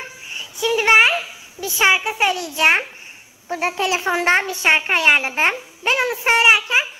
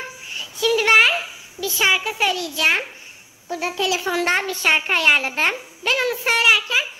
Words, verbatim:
Şimdi ben bir şarkı söyleyeceğim. Burada telefonda bir şarkı ayarladım. Ben onu söylerken